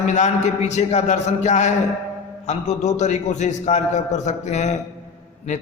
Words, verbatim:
संविधान के पीछे का दर्शन क्या है? हम तो दो तरीकों से इस कार्य को कर सकते हैं।